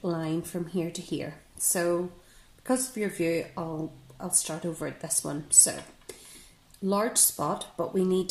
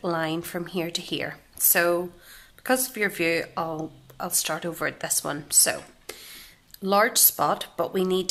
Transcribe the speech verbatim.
line from here to here. So because of your view, I'll, I'll start over at this one. So large spot, but we need